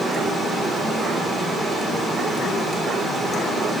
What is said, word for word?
(no speech)